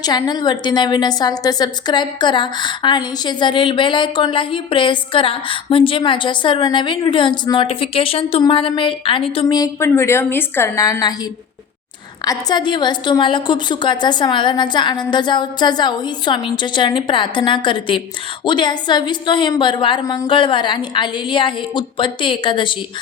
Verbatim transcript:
चॅनलवरती नवीन असाल तर सबस्क्राईब करा आणि शेजारील बेल आयकॉनलाही प्रेस करा, म्हणजे माझ्या सर्व नवीन व्हिडिओंचं नोटिफिकेशन तुम्हाला मिळेल आणि तुम्ही एक पण व्हिडिओ मिस करणार नाही। आजचा दिवस तुम्हाला खूप सुखाचा, समाधानाचा, आनंद जाऊचा जाऊ ही स्वामींच्या चरणी प्रार्थना करते। उद्या सव्वीस नोव्हेंबर वार मंगळवार आणि आलेली आहे उत्पत्ती एकादशी।